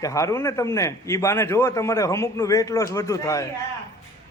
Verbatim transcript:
સારું ને તમને ઈ બાને જોવો તમારે અમુકનું વેટ લોસ વધુ થાય.